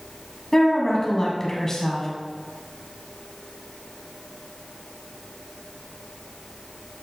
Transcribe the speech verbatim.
Sarah recollected herself.